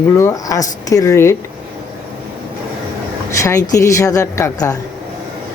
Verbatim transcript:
এগুলো আজকের রেট সাঁইত্রিশ হাজার টাকা।